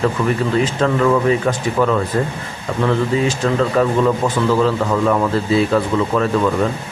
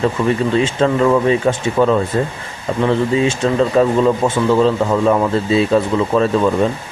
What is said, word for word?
এটা খুবই কিন্তু স্ট্যান্ডার্ডভাবে এই কাজটি করা হয়েছে। আপনারা যদি স্ট্যান্ডার্ড কাজগুলো পছন্দ করেন তাহলে আমাদের দিয়ে এই কাজগুলো করাইতে পারবেন।